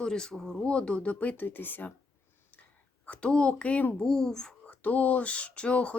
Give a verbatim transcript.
історію свого роду, допитуйтеся, хто ким був, хто що